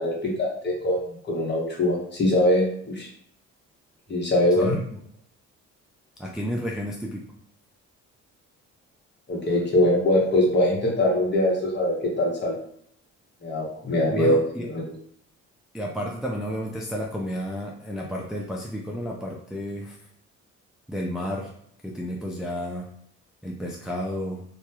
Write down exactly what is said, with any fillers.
el picante con, con una uchua. Sí sabe, uy, sí sabe Sabe bueno. rico. Aquí en mi región es típico. Ok, qué bueno. Bueno, pues voy a intentar un día de estos a ver qué tal sale. Me da, me da miedo. Bueno, y, y aparte también obviamente está la comida en la parte del Pacífico, ¿no? La parte del mar, que tiene pues ya el pescado.